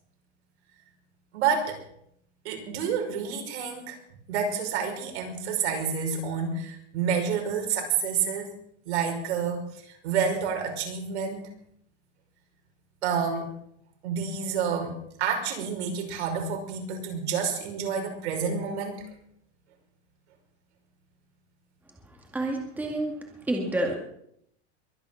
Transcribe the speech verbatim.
But uh, do you really think that society emphasizes on measurable successes like uh, wealth or achievement? Um, these um, actually make it harder for people to just enjoy the present moment. I think it does.